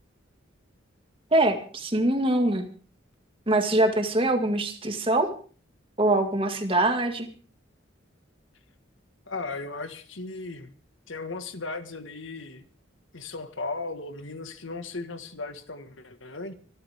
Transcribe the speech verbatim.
É, sim e não, né? Mas você já pensou em alguma instituição? Ou alguma cidade? Ah, eu acho que tem algumas cidades ali em São Paulo ou Minas que não sejam cidades tão grandes,